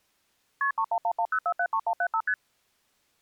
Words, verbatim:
(no speech)